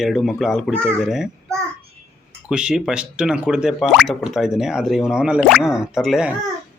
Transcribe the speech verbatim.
ಎರಡು ಮಕ್ಕಳು ಹಾಲು ಕುಡಿತಾ ಇದ್ದಾರೆ. ಖುಷಿ ಫಸ್ಟ್ ನಾನು ಕುಡ್ದೆಪ್ಪ ಅಂತ ಕೊಡ್ತಾ ಇದ್ದಾನೆ. ಆದರೆ ಇವನು ಅವನಲ್ಲ ಇವನು ತರಲೆ